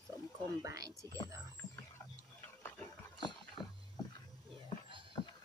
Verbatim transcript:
some combined together.